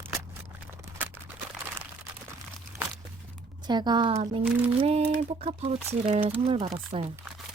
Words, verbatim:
제가 맥님의 포카 파우치를 선물 받았어요.